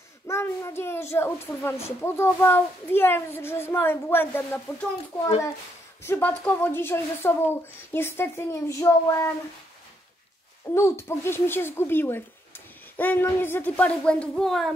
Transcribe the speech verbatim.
Mam nadzieję, że utwór Wam się podobał. Wiem, że z małym błędem na początku, ale przypadkowo dzisiaj ze sobą niestety nie wziąłem nut, bo gdzieś mi się zgubiły. No niestety parę błędów było,